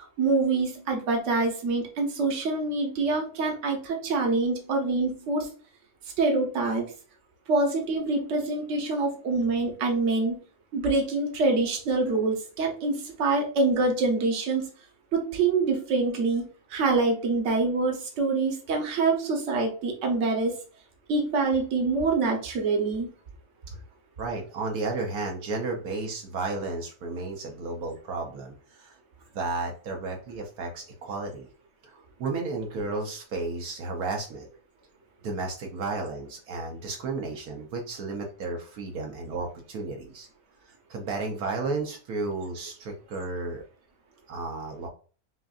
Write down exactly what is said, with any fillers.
Movies, advertisement, and social media can either challenge or reinforce stereotypes. Positive representation of women and men breaking traditional roles can inspire younger generations to think differently. Highlighting diverse stories can help society embrace equality more naturally. Right. On the other hand, gender based violence remains a global problem that directly affects equality. Women and girls face harassment, domestic violence, and discrimination, which limit their freedom and opportunities. Combating violence through stricter uh,